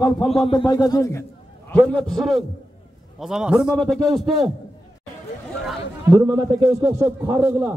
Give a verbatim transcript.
Palmandan Baygazin yerge pişirin. Nurmehmet aka üstü. Nurmehmet aka üstü okşop karıgla.